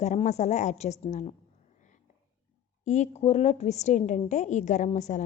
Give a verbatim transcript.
Garam masala add చేస్తున్నాను. ఈ కూరలో ట్విస్ట్ ఏంటంటే ఈ గరం మసాలా